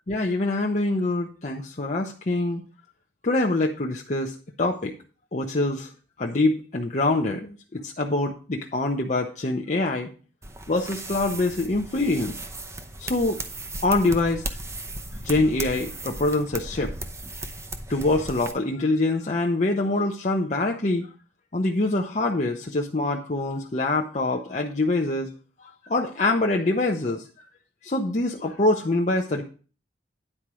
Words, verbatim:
Yeah, even I am doing good. Thanks for asking. Today I would like to discuss a topic which is a deep and grounded. It's about the on-device Gen A I versus cloud-based inference. So, on-device Gen A I represents a shift towards the local intelligence and where the models run directly on the user hardware such as smartphones, laptops, edge devices, or embedded devices. So this approach minimizes the